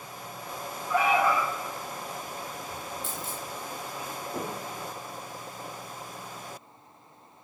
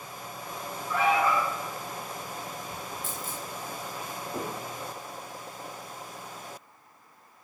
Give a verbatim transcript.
(no speech)